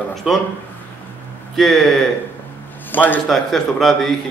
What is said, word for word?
μεταναστών και μάλιστα χθες το βράδυ είχε